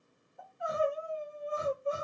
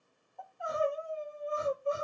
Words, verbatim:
(no speech)